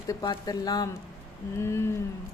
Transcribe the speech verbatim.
பார்த்துடலாம்.